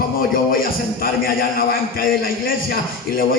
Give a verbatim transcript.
¿Cómo yo voy a sentarme allá en la banca de la iglesia y le voy